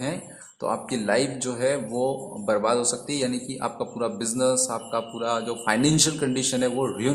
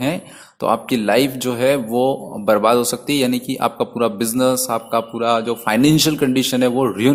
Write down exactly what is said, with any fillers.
हैं तो आपकी लाइफ जो है वो बर्बाद हो सकती है, यानी कि आपका पूरा बिजनेस, आपका पूरा जो फाइनेंशियल कंडीशन है वो